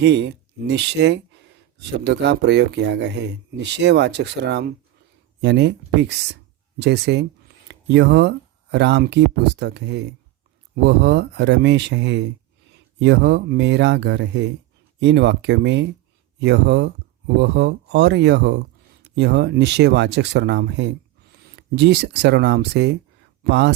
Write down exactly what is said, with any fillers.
ही निश्चय शब्द का प्रयोग किया गया है। निश्चयवाचक सर्वनाम यानी फिक्स, जैसे यह राम की पुस्तक है, वह रमेश है, यह मेरा घर है। इन वाक्यों में यह, वह और यह यह निश्चयवाचक सर्वनाम है। जिस सर्वनाम से पास